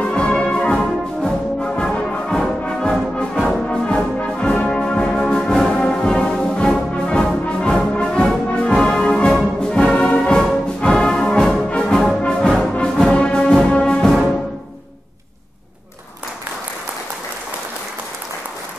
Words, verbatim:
(no speech)